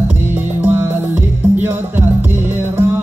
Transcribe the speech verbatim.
dadi wali yo dadi